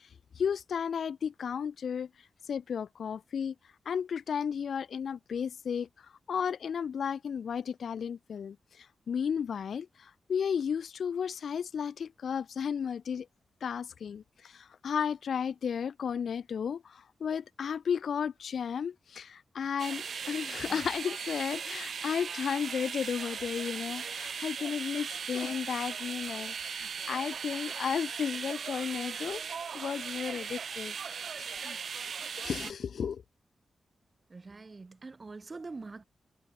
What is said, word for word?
You stand at the counter, sip your coffee, and pretend you are in a basic or in a black and white Italian film. Meanwhile, we are used to oversized latte cups and multitasking. I tried their cornetto with apricot jam and I said I translated over there, you know. I can even explain that moment. I think our single cornetto was more addictive. Right. And also the market.